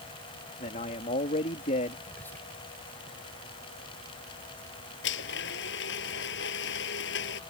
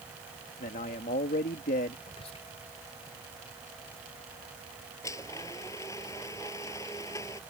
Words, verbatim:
then I am already dead.